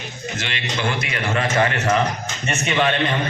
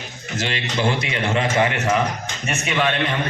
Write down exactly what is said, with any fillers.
जो एक बहुत ही अधूरा कार्य था, जिसके बारे में हम